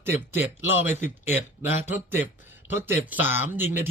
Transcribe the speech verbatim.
เจ็บเจ็ดล่อไปสิบเอ็ดนะทดเจ็บทดเจ็บสามยิงใน